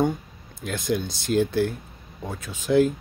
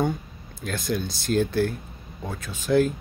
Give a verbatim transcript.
es el siete ocho seis